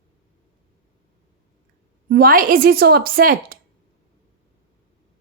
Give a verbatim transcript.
Why is he so upset?